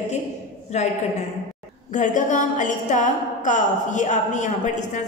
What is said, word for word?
करके राइट करना है। घर का काम अलिफ ता काफ, ये आपने यहाँ पर इस तरह